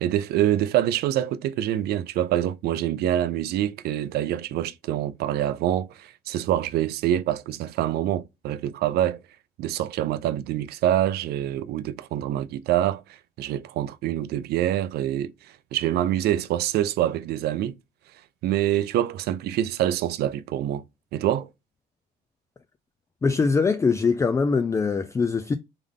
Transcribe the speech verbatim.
Et de, euh, de faire des choses à côté que j'aime bien. Tu vois, par exemple, moi, j'aime bien la musique. Euh, D'ailleurs, tu vois, je t'en parlais avant. Ce soir, je vais essayer parce que ça fait un moment avec le travail de sortir ma table de mixage euh, ou de prendre ma guitare. Je vais prendre une ou deux bières et je vais m'amuser, soit seul, soit avec des amis. Mais tu vois, pour simplifier, c'est ça le sens de la vie pour moi. Et toi? Mais je te dirais que j'ai quand même une euh, philosophie